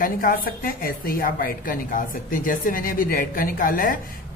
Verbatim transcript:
का निकाल सकते हैं, ऐसे ही आप व्हाइट का निकाल सकते हैं। जैसे मैंने अभी रेड का निकाला है,